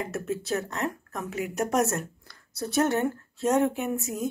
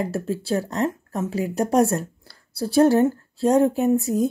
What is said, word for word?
at the picture and complete the puzzle. So children, here you can see